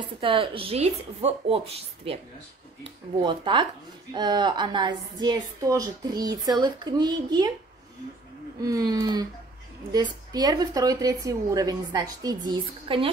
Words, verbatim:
это жить в обществе. Вот так. Она здесь тоже три целых книги. Здесь первый, второй, третий уровень, значит, и диск, конечно.